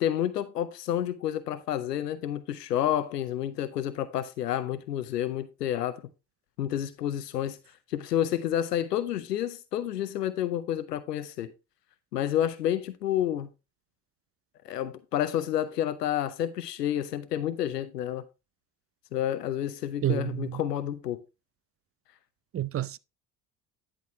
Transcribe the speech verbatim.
tem muita opção de coisa para fazer, né, tem muitos shoppings, muita coisa para passear, muito museu, muito teatro, muitas exposições. Tipo, se você quiser sair todos os dias, todos os dias você vai ter alguma coisa para conhecer. Mas eu acho bem, tipo, é, parece uma cidade que ela tá sempre cheia, sempre tem muita gente nela. Você vai- às vezes você fica, me Sim, incomoda um pouco. eu faço.